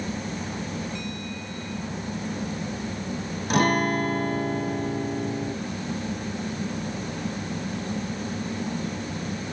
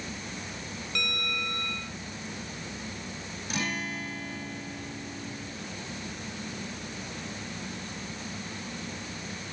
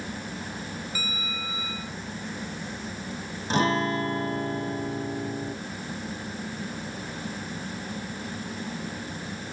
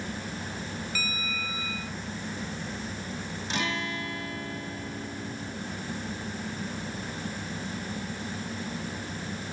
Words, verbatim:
(no speech)